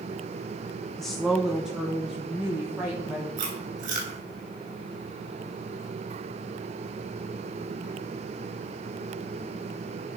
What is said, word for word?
The slow little turtle was really frightened by the